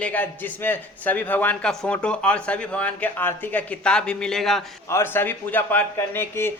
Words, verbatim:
मिलेगा, जिसमें सभी भगवान का फोटो और सभी भगवान के आरती का किताब भी मिलेगा और सभी पूजा पाठ करने की